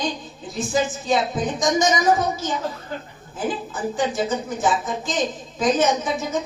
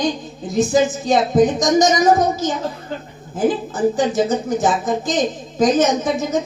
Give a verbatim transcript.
research किया, पहले तो अंदर अनुभव किया है ना, अंतर जगत में जाकर के पहले अंतर जगत